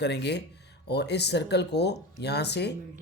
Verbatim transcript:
करेंगे और इस सर्कल को यहाँ से